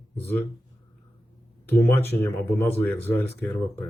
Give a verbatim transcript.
з тлумаченням або назвою як Ізраїльське РВП.